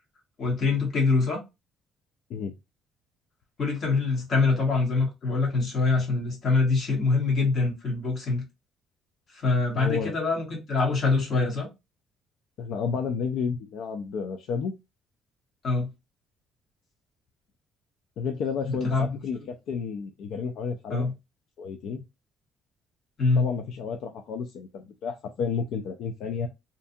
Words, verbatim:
وقلت لي انتوا بتجروا صح؟ مهم. كل التمرين الاستامينا طبعا زي ما كنت بقول لك من شويه، عشان الاستامينا دي شيء مهم جدا في البوكسنج. فبعد هو كده بقى ممكن تلعبوا شادو شويه صح؟ احنا اه بعد ما بنجري بنلعب شادو. اه غير كده بقى شويه ساعات بتلعب ممكن شادو. الكابتن يجرينا حوالين الحلبه اه. شويتين. طبعا امم. مفيش اوقات راحه خالص، يعني انت بتريح حرفيا ممكن ثلاثين ثانيه